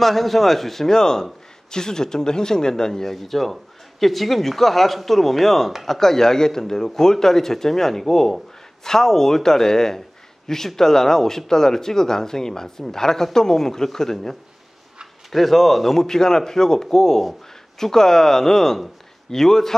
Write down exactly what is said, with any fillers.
만 형성할 수 있으면 지수 저점도 형성된다는 이야기죠. 지금 유가 하락 속도를 보면 아까 이야기했던 대로 구월 달이 저점이 아니고 사, 오월 달에 육십 달러나 오십 달러를 찍을 가능성이 많습니다. 하락 각도 보면 그렇거든요. 그래서 너무 비관할 필요가 없고 주가는 이월